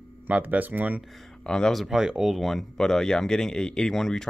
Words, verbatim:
not the best one. Um, that was a probably old one, but uh, yeah, I'm getting a eighty-one retry